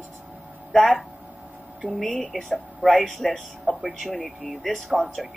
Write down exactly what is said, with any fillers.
That, to me, is a priceless opportunity, this concert.